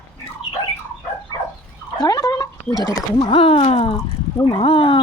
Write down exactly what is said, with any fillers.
ধরে না ধরে না, ওই যে দেখো মা, ও মা।